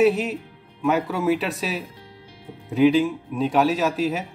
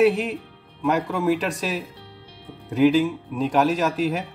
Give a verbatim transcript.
ही micrometer से reading निकाली जाती है।